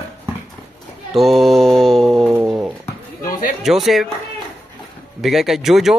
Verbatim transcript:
To Joseph, Joseph, bigay kay Jojo.